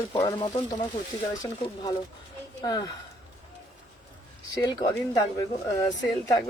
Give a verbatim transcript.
পরার মতন তোমার কুর্তি কালেকশন খুব ভালো। সেল কদিন থাকবে? সেল থাকবে